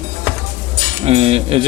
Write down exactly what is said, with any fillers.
এই